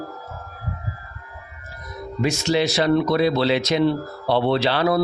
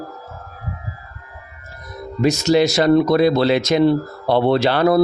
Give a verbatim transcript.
বিশ্লেষণ করে বলেছেন অবজানন